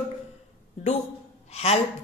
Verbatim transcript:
do help